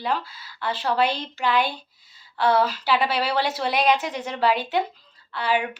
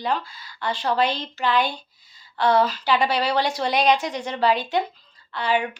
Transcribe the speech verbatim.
দিলাম। আর সবাই প্রায় টাটা বাই বাই বলে চলে গেছে যে যার বাড়িতে। আর